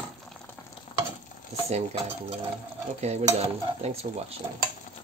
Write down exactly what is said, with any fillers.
The same guy from there. Okay, we're done. Thanks for watching.